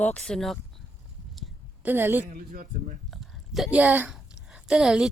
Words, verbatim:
box nog. Den är lite... Ja, den är lite